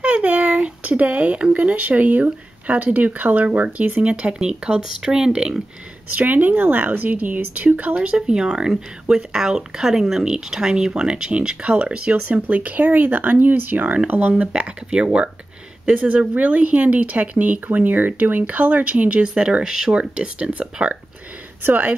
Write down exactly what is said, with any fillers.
Hi there! Today I'm going to show you how to do color work using a technique called stranding. Stranding allows you to use two colors of yarn without cutting them each time you want to change colors. You'll simply carry the unused yarn along the back of your work. This is a really handy technique when you're doing color changes that are a short distance apart. So I've